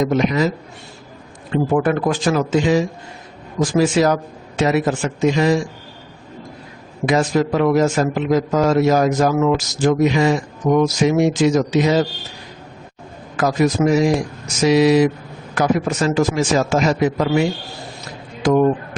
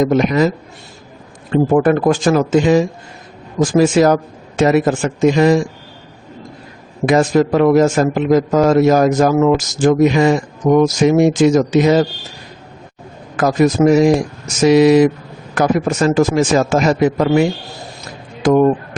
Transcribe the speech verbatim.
हैं, important question होते हैं, उसमें से आप तैयारी कर सकते हैं। गैस पेपर हो गया, सैम्पल पेपर या एग्ज़ाम नोट्स जो भी हैं वो सेम ही चीज़ होती है। काफ़ी उसमें से काफ़ी परसेंट उसमें से आता है पेपर में, तो